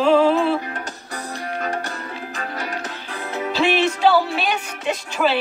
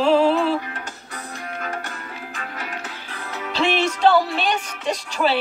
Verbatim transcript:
Please don't miss this train.